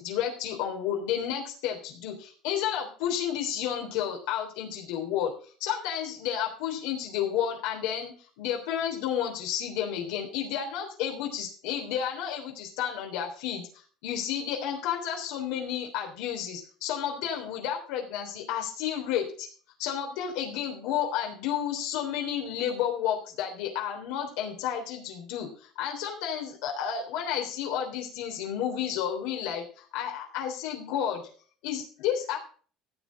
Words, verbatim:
direct you on what the next step to do instead of pushing this young girl out into the world. Sometimes they are pushed into the world and then their parents don't want to see them again. If they are not able to if they are not able to stand on their feet, you see, they encounter so many abuses. Some of them without pregnancy are still raped. Some of them again go and do so many labor works that they are not entitled to do. And sometimes uh, when I see all these things in movies or real life, I I say, God, is this